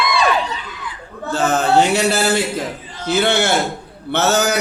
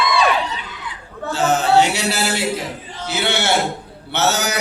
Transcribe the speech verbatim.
young and dynamic hero గారు మాధవ్